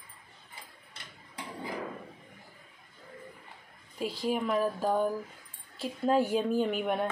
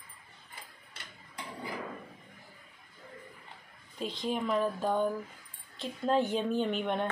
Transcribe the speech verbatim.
देखिए हमारा दाल कितना यमी यमी बना है।